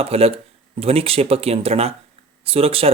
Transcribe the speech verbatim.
फलक, ध्वनिक्षेपक यंत्रणा, सुरक्षा